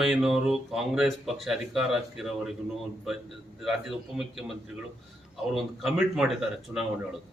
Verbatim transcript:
ಸಿದ್ದರಾಮಯ್ಯನವರು ಕಾಂಗ್ರೆಸ್ ಪಕ್ಷ ಅಧಿಕಾರಕ್ಕಿರೋವರೆಗೂ ರಾಜ್ಯದ ಉಪಮುಖ್ಯಮಂತ್ರಿಗಳು ಅವರು ಒಂದು ಕಮಿಟ್ ಮಾಡಿದ್ದಾರೆ ಚುನಾವಣೆ ಒಳಗೆ.